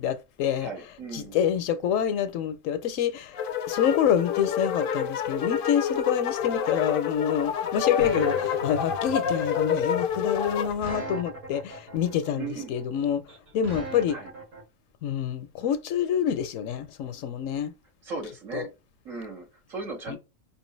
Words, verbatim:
であって、はい。う自ん。転車怖いなと思って、私その頃は運転してなかったんですけど、運転する側にしてみたら、もう申し訳ないけど、あ、はっきり言ってあれが迷惑だろうなと思って見てたんですけれども、でもやっぱり、はい。うん、交通ルールですよね、そもそもね、そうできっと。すね。うん。そういうのをちゃん